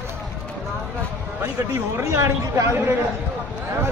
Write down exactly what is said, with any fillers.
ਭਾਈ ਗੱਡੀ ਹੋਰ ਨਹੀਂ ਆਣੀ ਸੀ ਟਾਇਰ